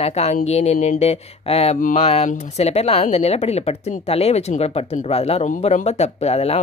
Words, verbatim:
அங்கேயே நின்றுண்டு சில பேர்லாம் அந்த நிலப்படியில் படுத்து தலையை வச்சுன்னு கூட படுத்துட்டுருவா. அதெல்லாம் ரொம்ப ரொம்ப தப்பு. அதெல்லாம்